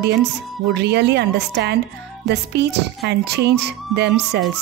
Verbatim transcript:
audience would really understand the speech and change themselves.